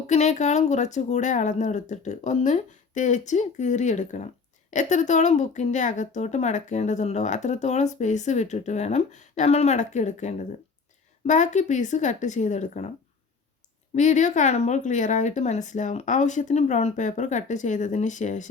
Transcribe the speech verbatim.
ബുക്കിനേക്കാളും കുറച്ചുകൂടെ അളന്നെടുത്തിട്ട് ഒന്ന് തേച്ച് കീറിയെടുക്കണം. എത്രത്തോളം ബുക്കിൻ്റെ അകത്തോട്ട് മടക്കേണ്ടതുണ്ടോ അത്രത്തോളം സ്പേസ് വിട്ടിട്ട് വേണം നമ്മൾ മടക്കിയെടുക്കേണ്ടത്. ബാക്കി പീസ് കട്ട് ചെയ്തെടുക്കണം. വീഡിയോ കാണുമ്പോൾ ക്ലിയറായിട്ട് മനസ്സിലാവും. ആവശ്യത്തിന് ബ്രൗൺ പേപ്പർ കട്ട് ചെയ്തതിന് ശേഷം